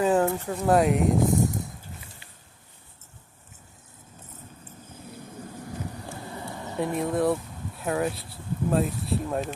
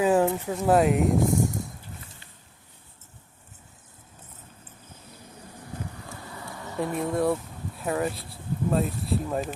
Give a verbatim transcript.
Ground for mice. Any little perished mice she might have